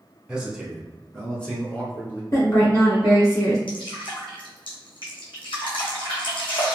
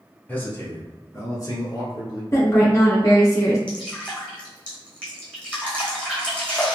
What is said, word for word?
hesitated, balancing awkwardly. Then bright knot and very serious.